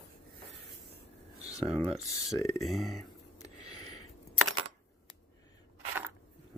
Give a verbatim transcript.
So let's see.